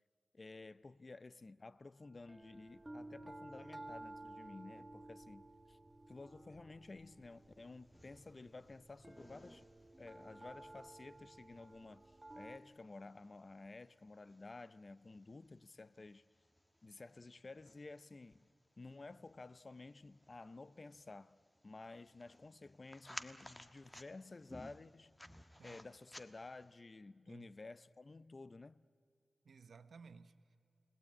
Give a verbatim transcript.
É, porque, assim, aprofundando de, até para fundamentar dentro de mim, né? Porque, assim, filósofo realmente é isso, né? É um pensador, ele vai pensar sobre várias, é, as várias facetas, seguindo alguma ética, mora, a, mo- a ética, a moralidade, né? A conduta de certas, de certas esferas e, assim, não é focado somente ah, no pensar, mas nas consequências dentro de diversas áreas, é, da sociedade, do universo como um todo, né? Exatamente.